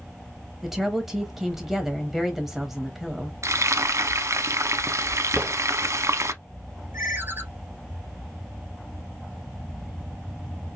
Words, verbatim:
The terrible teeth came together and buried themselves in the pillow.